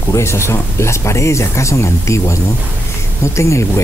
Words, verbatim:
Gruesas son, las paredes de acá son antiguas, ¿no? Noten el